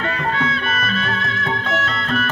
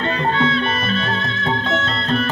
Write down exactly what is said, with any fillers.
(no speech)